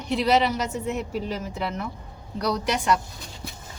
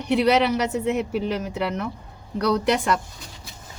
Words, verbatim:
हिरव्या रंगाचं जे हे पिल्लू आहे मित्रांनो, गवत्या साप,